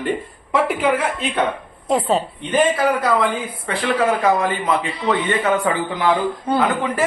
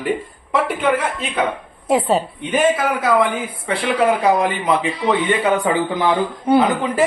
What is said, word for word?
particular గా ఈ colour ఇదే కలర్ కావాలి, స్పెషల్ కలర్ కావాలి, మాకు ఎక్కువ ఇదే కలర్స్ అడుగుతున్నారు అనుకుంటే